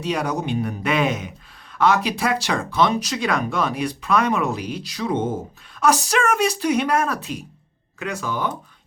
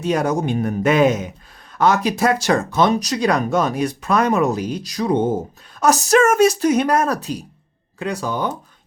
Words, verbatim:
라고 믿는데 architecture, 건축이란 건 is primarily, 주로 a service to humanity. 그래서